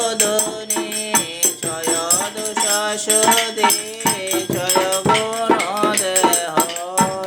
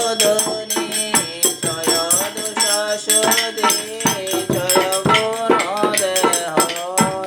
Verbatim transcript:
(no speech)